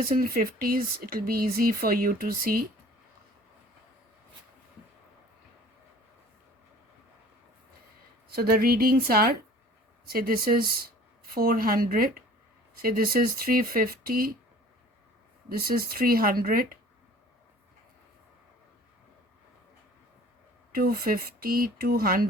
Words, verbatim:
in fifties, it will be easy for you to see. So the readings are, say this is four hundred, say this is three fifty, this is three hundred, two fifty, two hundred.